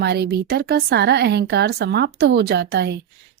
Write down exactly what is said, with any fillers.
हमारे भीतर का सारा अहंकार समाप्त हो जाता है।